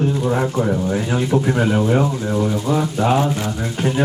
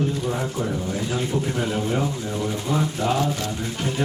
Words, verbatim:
주는 걸 할 거예요. N형이 뽑히면 레오 형, 레오 형은 나, 나는 켄 형.